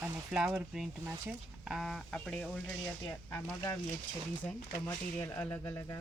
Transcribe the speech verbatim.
અને ફ્લાવર પ્રિન્ટમાં છે. આ આપણે ઓલરેડી અત્યારે આ મગાવીએ જ છે ડિઝાઇન, તો મટીરિયલ અલગ અલગ આવે.